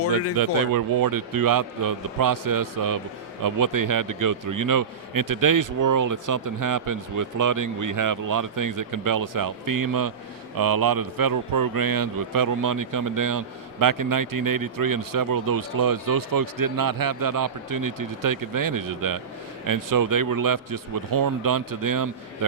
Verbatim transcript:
that, that they were awarded throughout the, the process of, of what they had to go through. You know, in today's world, if something happens with flooding, we have a lot of things that can bail us out. FEMA, uh, a lot of the federal programs with federal money coming down. Back in nineteen eighty-three and several of those floods, those folks did not have that opportunity to take advantage of that. And so they were left just with harm done to them.